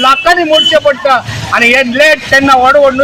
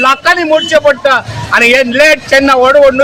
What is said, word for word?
लाखांनी मोडचें पडटा आनी हे लेट तेन्ना व्हड व्हड